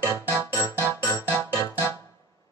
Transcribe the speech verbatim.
(no speech)